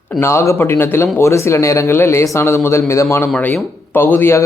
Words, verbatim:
நாகப்பட்டினத்திலும் ஒரு சில நேரங்களில் லேசானது முதல் மிதமான மழையும், பகுதியாக